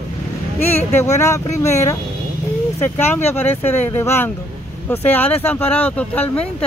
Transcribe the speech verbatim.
Y de buena primera, y se cambia, parece, de, de bando. O sea, ha desamparado totalmente